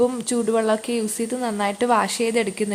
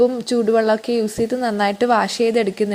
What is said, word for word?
ചൂടുവെള്ളമൊക്കെ use ചെയ്ത് നന്നായിട്ട് wash ചെയ്തെടുക്കുന്നുണ്ട്.